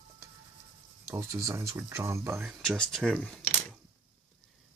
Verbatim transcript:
Those designs were drawn by just him.